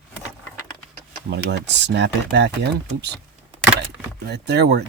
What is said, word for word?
I'm going to go ahead and snap it back in. Oops. Right, right there where it